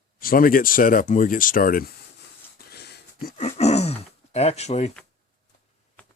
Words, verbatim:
So let me get set up and we'll get started. Actually,